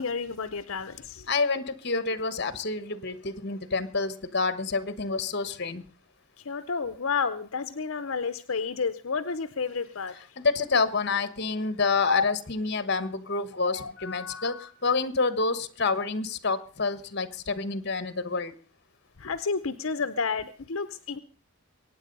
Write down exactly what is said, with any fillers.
Hearing about your travels. I went to Kyoto. It was absolutely breathtaking. The temples, the gardens, everything was so serene. Kyoto, wow, that's been on my list for ages. What was your favorite part? And that's a tough one. I think the Arasthemia bamboo grove was pretty magical. Walking through those towering stalks felt like stepping into another world. I've seen pictures of that. It looks